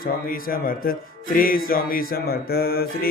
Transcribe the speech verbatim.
Swami Samarth, Shri Swami Samarth, Shri